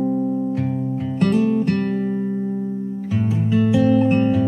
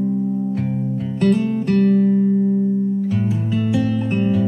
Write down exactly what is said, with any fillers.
(no speech)